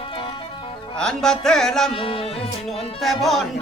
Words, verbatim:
อันบัดเตละมือสินวนแต่บอน